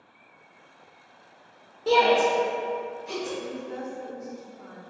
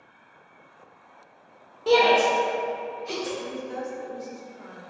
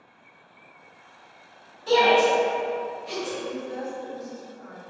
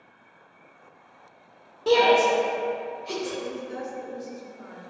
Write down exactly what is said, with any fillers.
Evet. Onu istersen onu seçip bana at.